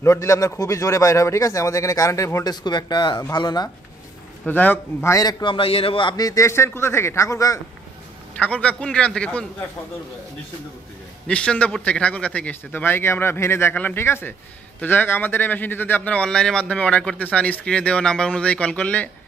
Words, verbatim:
Load দিলে আপনার খুবই জোরে বাইরে হবে, ঠিক আছে। আমাদের এখানে কারেন্টের ভোল্টেজ খুব একটা ভালো না। তো যাই হোক, ভাইয়ের একটু আমরা ইয়ে নেবো। আপনি এসছেন কোথা থেকে? ঠাকুরগাঁ। ঠাকুরগাঁ কোন গ্রাম থেকে? কোন? নিশ্চন্দপুর থেকে, ঠাকুরগাঁ থেকে এসছে। তো ভাইকে আমরা ভেনে দেখালাম, ঠিক আছে। তো যাই হোক, আমাদের এই মেশিনটি যদি আপনারা অনলাইনের মাধ্যমে অর্ডার করতে চান, স্ক্রিনে দেওয়া নাম্বার অনুযায়ী কল করলে